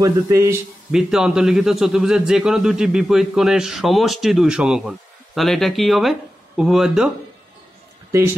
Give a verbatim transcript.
মধ্যে তেইশ বৃত্তে অন্তর্লিখিত চতুর্ভুজের যে কোনো দুটি বিপরীত কোণের সমষ্টি দুই সমকোণ, তাহলে এটা কি হবে? উপপাদ্য তেইশ